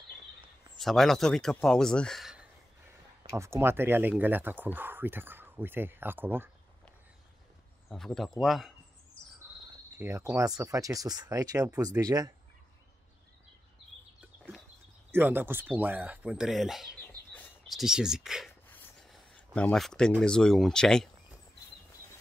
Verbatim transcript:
S-a mai luat o mică pauză. Am făcut materiale îngăleat acolo. Uite, uite acolo. Am făcut acum. Și acum să face sus. Aici am pus deja. Eu am dat cu spuma aia între ele. Știi ce zic? Mi-am mai făcut englezoiul un ceai.